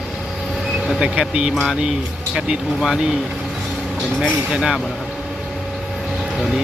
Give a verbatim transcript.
แต่แคทดีมานี่แคทดีทูมานี่เป็นแม็กอินไชน่าหมดแล้วครับตัวนี้